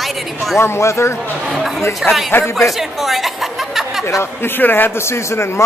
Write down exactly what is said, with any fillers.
Anymore. Warm weather. We're trying. Have, have We're you pushing been, for it. You know, you should have had the season in March.